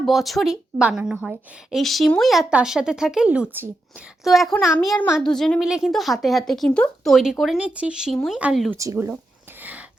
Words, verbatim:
বছরই বানানো হয় এই সিমুই, আর তার সাথে থাকে লুচি। তো এখন আমি আর মা দুজনে মিলে কিন্তু হাতে হাতে কিন্তু তৈরি করে নিচ্ছি সিমুই আর লুচিগুলো।